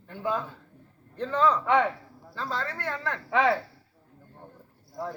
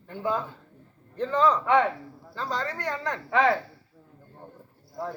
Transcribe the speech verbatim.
நண்பா இன்னும் நம்ம அருமை அண்ணன்